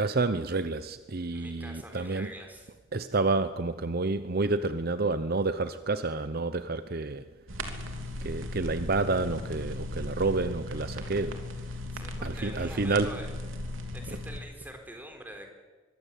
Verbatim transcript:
casa mis reglas En mi y casa, mis también reglas. estaba como que muy, muy determinado a no dejar su casa, a no dejar que, que, que la invadan o que, o que la roben o que la saquen. Sí, Al, porque fin- en al ese final, momento eh, existe la incertidumbre de